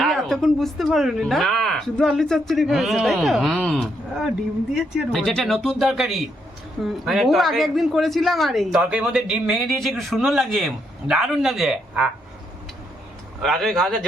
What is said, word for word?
এতক্ষণ বুঝতে পারোনি না, শুধু আলু চচ্চড়ি খাইছো তাই তো? ডিম দিয়েছি আর এটা নতুন তরকারি, ও আগে একদিন করেছিলাম, আর এই তরকারির মধ্যে ডিম ভেঙে দিয়েছি, খুব সুন্দর লাগে, দারুণ লাগে। রাতে খাওয়া